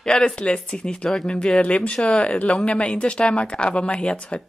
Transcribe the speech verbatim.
Ja, das lässt sich nicht leugnen. Wir leben schon lange nicht mehr in der Steiermark, aber man hört es halt